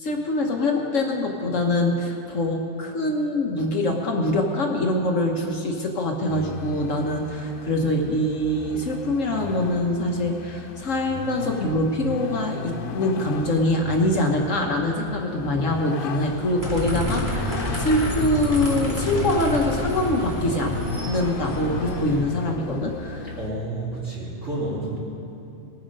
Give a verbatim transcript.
슬픔에서 회복되는 것보다는 더 큰 무기력함, 무력감 이런 거를 줄 수 있을 것 같아 가지고 나는 그래서 이 슬픔이라는 거는 사실 살면서 별로 필요가 있는 감정이 아니지 않을까라는 생각을 좀 많이 하고 있기는 해. 그리고 거기다가 슬프, 슬퍼하면서 상황은 바뀌지 않는다고 믿고 있는 사람이거든. 어, 그치. 그건 어느 정도?